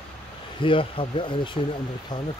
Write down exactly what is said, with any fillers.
Hier haben wir eine schöne Amerikaner.